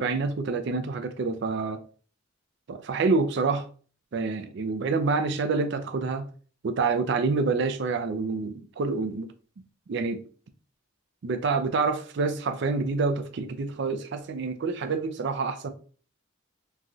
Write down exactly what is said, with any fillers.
أربعينات وتلاتينات وحاجات كده ف فحلو بصراحة. ف وبعيدًا بقى عن الشهادة اللي أنت هتاخدها وتع وتعليم ببلاش شوية عن كل يعني بتع بتعرف ناس حرفيًا جديدة وتفكير جديد خالص، حاسس إن يعني كل الحاجات دي بصراحة أحسن.